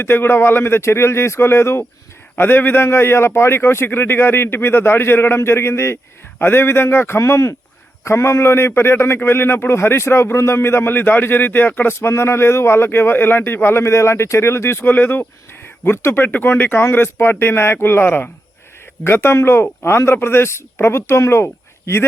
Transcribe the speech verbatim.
అయితే కూడా వాళ్ళ మీద చర్యలు తీసుకోలేదు. అదేవిధంగా ఇవాళ పాడి కౌశిక్ రెడ్డి గారి ఇంటి మీద దాడి జరగడం జరిగింది. అదేవిధంగా ఖమ్మం ఖమ్మంలోని పర్యటనకు వెళ్ళినప్పుడు హరీష్ రావు బృందం మీద మళ్ళీ దాడి జరిగితే అక్కడ స్పందన లేదు, వాళ్ళకి ఎలాంటి వాళ్ళ మీద ఎలాంటి చర్యలు తీసుకోలేదు. గుర్తుపెట్టుకోండి కాంగ్రెస్ పార్టీ నాయకులారా, గతంలో ఆంధ్రప్రదేశ్ ప్రభుత్వంలో ఇదే